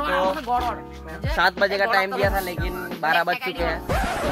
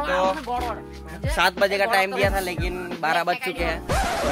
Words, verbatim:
तो सात बजे का टाइम दिया था लेकिन बारह बज चुके हैं।